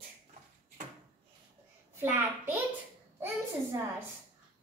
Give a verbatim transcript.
flat teeth and scissors.